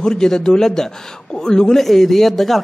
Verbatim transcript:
horjeeda dawladda laguna eedeeyay dagaal